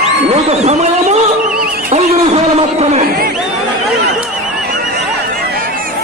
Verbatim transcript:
మీకు సమయము ఐదు నిమిషాలు మాత్రమే.